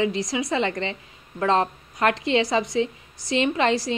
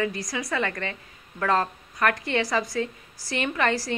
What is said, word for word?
Decent सा लग रहा है, बड़ा हट के है सबसे। Same price